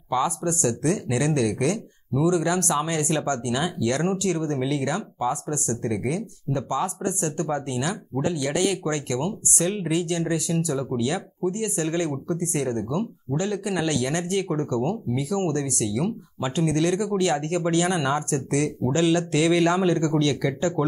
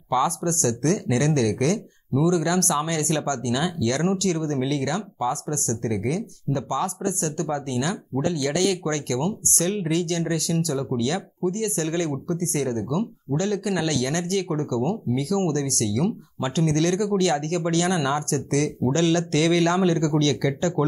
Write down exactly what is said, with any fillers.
Phosphorus சத்து நிறைந்திருக்கு. நூறு gram சாமை அரிசியில் பார்த்தீங்கன்னா இருநூற்றி இருபது மில்லிகிராம் பாஸ்பரஸ் சத்து இருக்கு. இந்த பாஸ்பரஸ் சத்து பார்த்தீங்கன்னா உடல் எடையை குறைக்கவும், செல் ரீஜெனரேஷன் சொல்லக்கூடிய புதிய செல்களை உற்பத்தி செய்யறதுக்கும், உடலுக்கு நல்ல எனர்ஜியை கொடுக்கவும் மிகவும் உதவி செய்யும். மற்றும் இதில் இருக்கக்கூடிய அதிகப்படியான நார்ச்சத்து, உடல்ல தேவையில்லாமல் இருக்கக்கூடிய கெட்ட